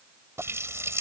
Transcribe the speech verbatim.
(no speech)